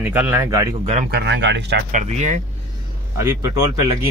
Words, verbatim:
निकलना है, गाड़ी को गर्म करना है। गाड़ी स्टार्ट कर दी है, अभी पेट्रोल पे लगी